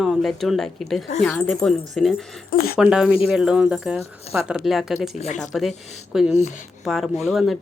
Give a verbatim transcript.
ഓംലെറ്റും ഉണ്ടാക്കിയിട്ട് ഞാനത് പൊന്നൂസിന് കൊണ്ടുപോകാൻ വേണ്ടി വെള്ളവും ഇതൊക്കെ പാത്രത്തിലാക്കുകയൊക്കെ ചെയ്യാം കേട്ടോ. അപ്പോൾ അത് കുഞ്ഞു പാറുമോള് വന്നിട്ട്